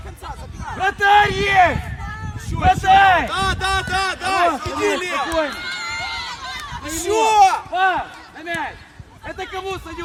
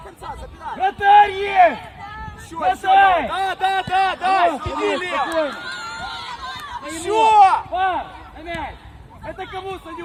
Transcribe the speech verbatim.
Вратарь есть! Вратарь! Да, да, да, да! Иди, Лев! Еще! Пас! На мяч! Это кому садил?